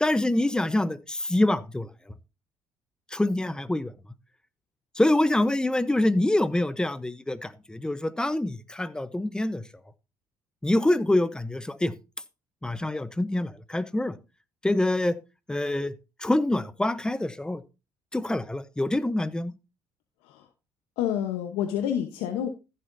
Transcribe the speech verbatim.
但是你想象的希望就来了，春天还会远吗？所以我想问一问，就是你有没有这样的一个感觉，就是说当你看到冬天的时候，你会不会有感觉说，哎呦，马上要春天来了，开春了，这个呃春暖花开的时候就快来了，有这种感觉吗？呃，我觉得以前的